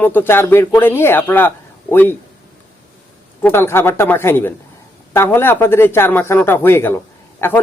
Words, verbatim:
মতো চার বের করে নিয়ে আপনারা ওই টোটাল খাবারটা মাখাই নেবেন, তাহলে আপনাদের এই চার মাখানোটা হয়ে গেল। এখন